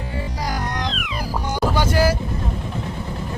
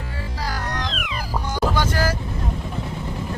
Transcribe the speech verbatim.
পাশে